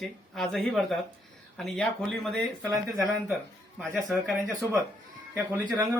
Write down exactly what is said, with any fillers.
आजही भरतात आणि या खोलीमध्ये स्थलांतर झाल्यानंतर माझ्या सहकाऱ्यांच्या सोबत या खोलीचे रंग